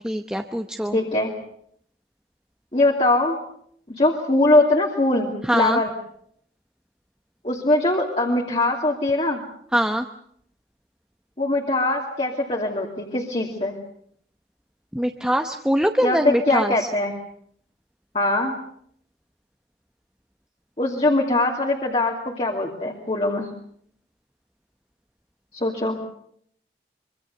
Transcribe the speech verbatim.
ठीक है, पूछो। ठीक है, ये बताओ, जो फूल होता है ना, फूल, हाँ। फ्लावर, उसमें जो अ, मिठास होती है ना, हाँ। वो मिठास कैसे प्रेजेंट होती है, किस चीज से, मिठास, फूलों के या अंदर उसे क्या मिठास? कहते हैं? हाँ, उस जो मिठास वाले पदार्थ को क्या बोलते हैं फूलों में? सोचो।